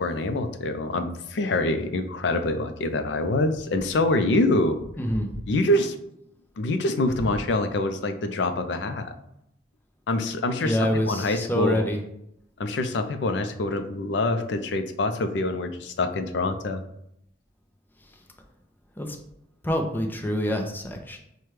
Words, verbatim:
weren't able to. I'm very incredibly lucky that I was, and so were you. Mm-hmm. You just you just moved to Montreal like it was like the drop of a hat. I'm I'm sure yeah, some people in high school. So ready. I'm sure some people in high school would have loved to trade spots with you, and we're just stuck in Toronto. That's probably true. Yeah, it's actually